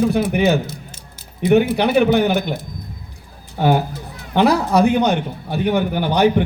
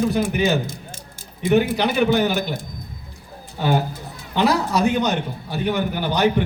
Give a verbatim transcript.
நிமிஷம் தெரியாது. இது வரைக்கும் கணக்கெடுப்புலாம் இது நடக்கலை. ஆனால் அதிகமாக இருக்கும், அதிகமாக இருக்கிறதுக்கான வாய்ப்பு